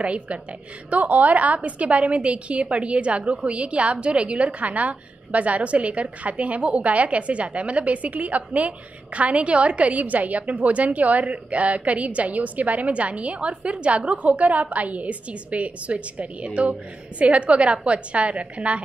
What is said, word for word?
Drive करता है। तो और आप इसके बारे में देखिए, पढ़िए, जागरूक होइए कि आप जो रेगुलर खाना बाज़ारों से लेकर खाते हैं वो उगाया कैसे जाता है। मतलब बेसिकली अपने खाने के और करीब जाइए, अपने भोजन के और करीब जाइए, उसके बारे में जानिए और फिर जागरूक होकर आप आइए, इस चीज़ पे स्विच करिए। तो सेहत को अगर आपको अच्छा रखना है